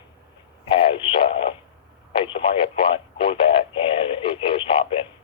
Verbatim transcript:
as uh, played some money up front for that, and it has not been